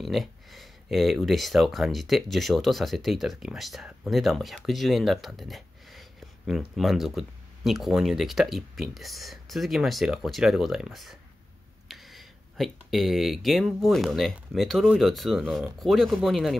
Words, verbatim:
にね、えー、嬉しさを感じて受賞とさせていただきました。お値段もひゃくじゅうえんだったんでね、うん、満足に購入できた一品です。続きましてがこちらでございます。はい、えー、ゲームボーイのね、メトロイドツーの攻略本になり